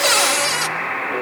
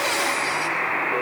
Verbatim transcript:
(no speech)